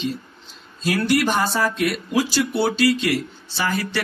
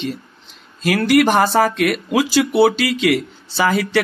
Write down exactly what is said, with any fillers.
के हिंदी भाषा के उच्च कोटि के साहित्य